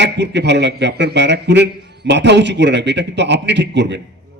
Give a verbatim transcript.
ব্যারাকপুরকে ভালো লাগবে, আপনার ব্যারাকপুরের মাথা উঁচু করে রাখবে, এটা কিন্তু আপনি ঠিক করবেন।